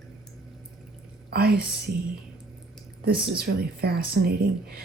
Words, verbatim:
I see. This is really fascinating.